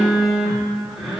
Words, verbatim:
(no speech)